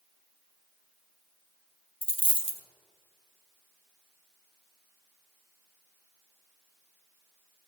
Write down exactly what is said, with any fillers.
(no speech)